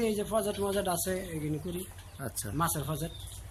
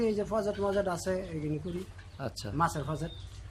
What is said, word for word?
এই যে প্রজেক্ট মজেট আছে এগুলি করি। আচ্ছা, মাছের প্রজেক্ট।